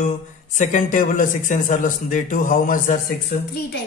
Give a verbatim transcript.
Second table లో six ఎన్నిసార్లు వస్తుంది? Two how much are six? Three times.